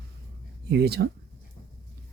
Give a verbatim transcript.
유회전